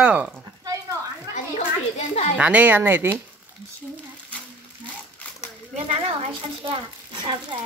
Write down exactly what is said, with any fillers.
拿呢，安呢啲。越南的我还想吃啊，想不起来。